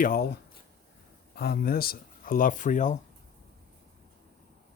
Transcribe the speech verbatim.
on this. I love Friol.